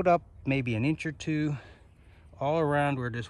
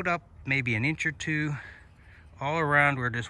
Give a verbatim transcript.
up maybe an inch or two. All around we're just